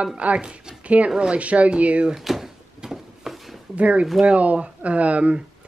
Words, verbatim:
I can't really show you very well um,